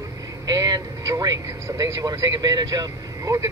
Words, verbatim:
and drink. Some things you want to take advantage of. More